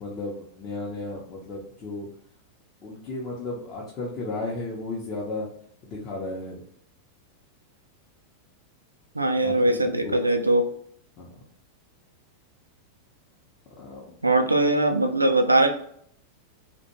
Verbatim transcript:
मतलब नया नया मतलब जो उनके मतलब आजकल के राय है वो ही ज्यादा दिखा रहे हैं। हाँ यार, हाँ वैसा तो देखा जाए तो। हाँ हाँ, और तो यार मतलब तारक